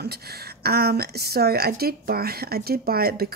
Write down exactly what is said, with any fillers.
Um, so I did buy I did buy it because